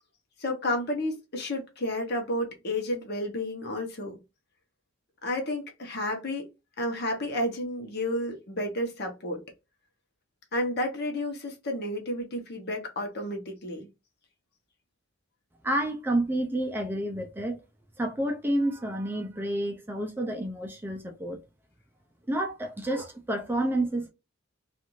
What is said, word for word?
So companies should care about agent well-being also. I think happy a happy agent give better support and that reduces the negativity feedback automatically. I completely agree with it. Support teams uh, need breaks, also the emotional support, not just performances.